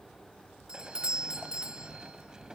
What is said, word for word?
(no speech)